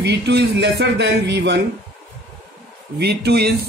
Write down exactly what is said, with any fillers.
V two is lesser than V one, V two is